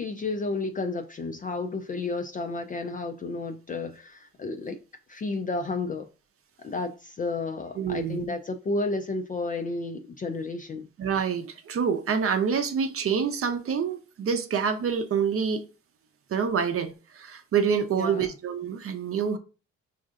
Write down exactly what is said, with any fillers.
teaches only consumptions, how to fill your stomach and how to not uh, like feel the hunger. That's uh, I think Hmm. that's a poor lesson for any generation. Right, true. And unless we change something, this gap will only, you know, widen between old Yeah. wisdom and new